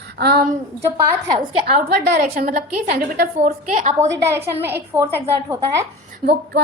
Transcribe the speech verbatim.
जो पाथ है उसके आउटवर्ड डायरेक्शन मतलब कि सेंट्रीपिटल फोर्स के अपोजिट डायरेक्शन में एक फोर्स एक्सर्ट होता है, वो